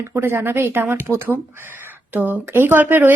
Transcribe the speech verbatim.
করে জানাবে, এটা আমার প্রথম। তো এই গল্পে রয়েছে